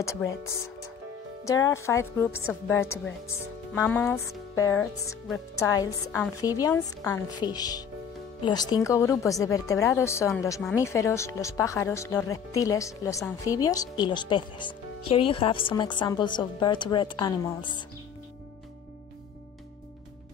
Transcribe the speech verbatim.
Vertebrates. There are five groups of vertebrates: mammals, birds, reptiles, amphibians, and fish. Los cinco grupos de vertebrados son los mamíferos, los pájaros, los reptiles, los anfibios y los peces. Here you have some examples of vertebrate animals.